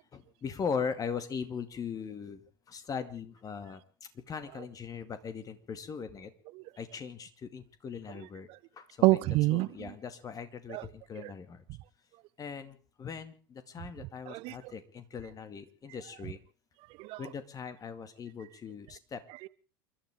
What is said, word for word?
Before, I was able to study uh, mechanical engineering, but I didn't pursue it. It I changed to into culinary work. So I, that's Okay. what, yeah, that's why I graduated in culinary arts. And when the time that I was addict in culinary industry, when the time I was able to step